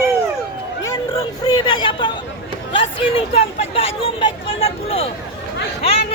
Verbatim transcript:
Yang rung free ba ya pa. Last ini kang pagbagyong baik pernah pulo.